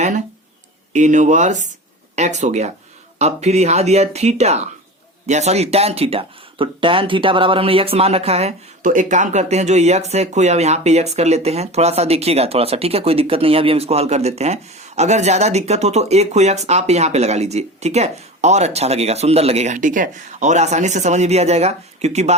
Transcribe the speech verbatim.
tan inverse x हो गया। अब फिर यहां दिया थीटा, या सॉरी tan थीटा, तो tan थीटा बराबर हमने x मान रखा है। तो एक काम करते हैं, जो x है कोई अब यहाँ पे x कर लेते हैं, थोड़ा सा देखिएगा थोड़ा सा, ठीक है, कोई दिक्कत नहीं है, अभी हम इसको हल कर देते हैं। अगर ज्यादा दिक्कत हो तो एक कोई x आप यहाँ पे लगा लीजिए, ठीक है, और अच्छा लगेगा, सुंदर लगेगा, ठीक है, और आसानी से समझ में भी आ जाएगा, क्योंकि